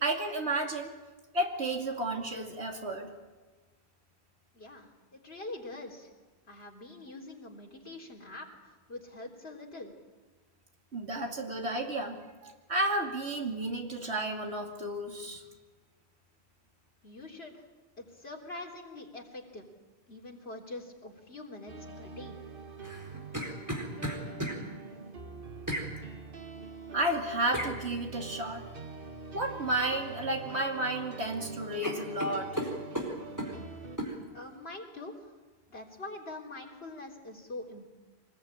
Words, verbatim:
I can imagine it takes a conscious effort. Yeah, it really does. I have been using a meditation app which helps a little. That's a good idea. I have been meaning to try one of those. You should. It's surprisingly effective, even for just a few minutes a day. I'll have to give it a shot. What mind, like my mind tends to race a lot. Uh, mine too. That's why the mindfulness is so important.